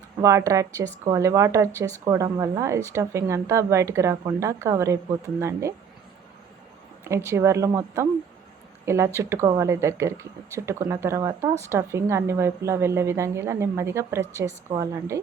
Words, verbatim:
Water add చేసుకోవాలి. Water add చేసుకోవడం వల్ల ఈ స్టఫింగ్ అంతా బయటకు రాకుండా కవర్ అయిపోతుందండి. ఈ చివర్లో మొత్తం ఇలా చుట్టుకోవాలి. దగ్గరికి చుట్టుకున్న తర్వాత స్టఫింగ్ అన్ని వైపులా వెళ్ళే విధంగా ఇలా నెమ్మదిగా ప్రెస్ చేసుకోవాలండి.